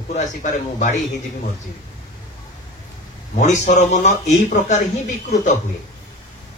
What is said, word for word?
କୁକୁର ଆସିପାରେ, ମୁଁ ବାଡେଇ ହେଇଯିବି, ମରିଯିବି। ମଣିଷର ମନ ଏଇ ପ୍ରକାର ହିଁ ବିକୃତ ହୁଏ।